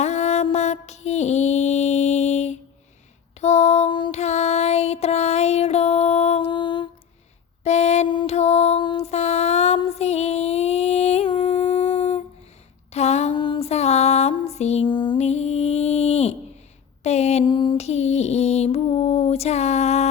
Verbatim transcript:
มัคคีธงไทยไตรรงค์เป็นธงสามสีทั้งสามสิ่งนี้เป็นที่บูชา